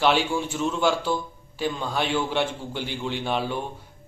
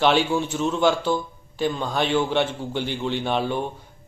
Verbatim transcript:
ਕਾਲੀ ਗੂੰਦ ਜ਼ਰੂਰ ਵਰਤੋ ਅਤੇ ਮਹਾਯੋਗਰਾਜ ਗੂਗਲ ਦੀ ਗੋਲੀ ਨਾਲ ਲਓ।